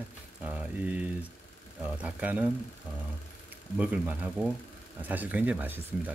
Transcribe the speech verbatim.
어, 이 어, 닭간은 어, 먹을만하고 사실 굉장히 맛있습니다.